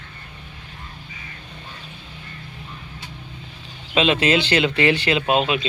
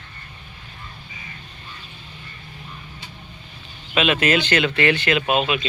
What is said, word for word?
ਪਹਿਲਾਂ ਤੇਲ ਛਿਲ ਤੇਲ ਛਿਲ ਪਾਓ ਫਿਰ